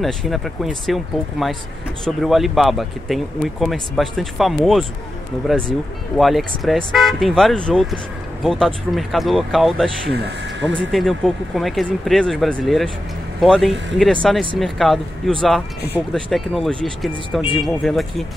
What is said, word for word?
na China para conhecer um pouco mais sobre o Alibaba, que tem um e-commerce bastante famoso no Brasil, o AliExpress, e tem vários outros voltados para o mercado local da China. Vamos entender um pouco como é que as empresas brasileiras podem ingressar nesse mercado e usar um pouco das tecnologias que eles estão desenvolvendo aqui